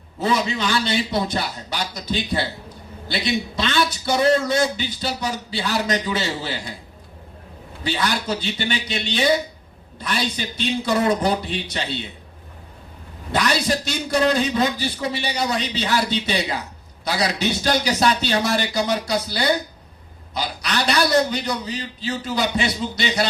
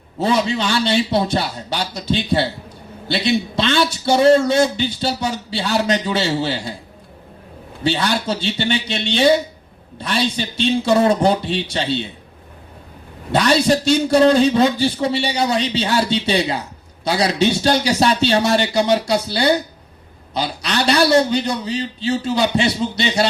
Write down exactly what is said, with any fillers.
वो अभी वहां नहीं पहुंचा है, बात तो ठीक है, लेकिन पांच करोड़ लोग डिजिटल पर बिहार में जुड़े हुए हैं। बिहार को जीतने के लिए ढाई से तीन करोड़ वोट ही चाहिए। ढाई से तीन करोड़ ही वोट जिसको मिलेगा वही बिहार जीतेगा। तो अगर डिजिटल के साथ ही हमारे कमर कस ले और आधा लोग भी जो यूट्यूब और फेसबुक देख रहा